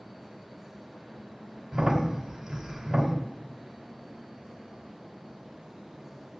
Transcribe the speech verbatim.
(no speech)